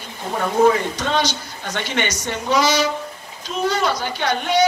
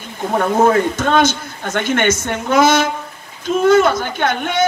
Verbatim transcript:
Comme on a étrange, Azaki na Sengo, tout Azaki à l'aise.